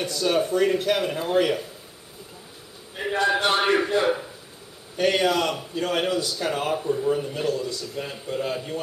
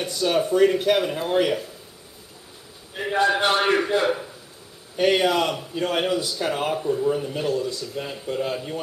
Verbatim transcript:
It's uh, Fareed and Kevin. How are you? Hey guys, how are you? Good. Hey, uh, you know, I know this is kind of awkward. We're in the middle of this event, but uh, do you want